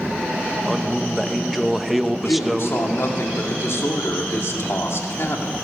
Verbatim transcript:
On whom the angel hail bestowed. He who saw nothing but a disorder is tossed cabin.